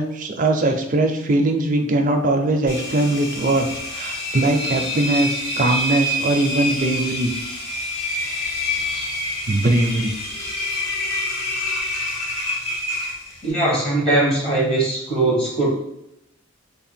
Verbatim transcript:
helps us express feelings we cannot always explain with words, like happiness, calmness, or even bravery. Bravery. Yeah, sometimes I wish clothes could